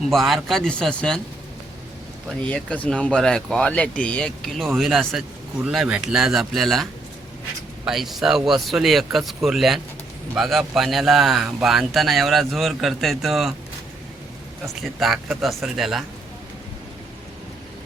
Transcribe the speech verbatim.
बारका दिसत असेल पण एकच नंबर आहे क्वालिटी. एक किलो होईल असं कुर्ला भेटला आज आपल्याला. पैसा वसूल एकच कुर्ल्यान. बघा पाण्याला बांधताना एवढा जोर करतोय तो, कसली ताकद असेल त्याला.